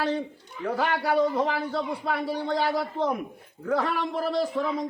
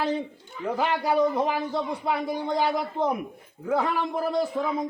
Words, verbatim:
यथा कालो भवानी च पुष्पांजलि मया दत्वं ग्रहणं परमेश्वरं